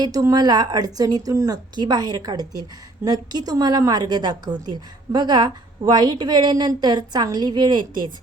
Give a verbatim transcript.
ते तुम्हाला अडचणीतून नक्की बाहेर काढतील, नक्की तुम्हाला मार्ग दाखवतील. बघा, वाईट वेळेनंतर चांगली वेळ येतेच.